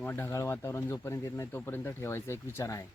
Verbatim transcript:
किंवा ढगाळ वातावरण जोपर्यंत येत नाही तोपर्यंत ठेवायचा एक विचार आहे.